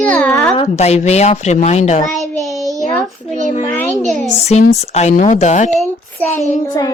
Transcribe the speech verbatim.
By way of reminder. By way of reminder. Since I know that. Since I know